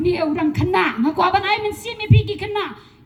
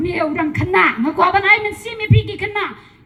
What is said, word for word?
Ni orang kena, ngaku apa naik mensi mi pergi kena.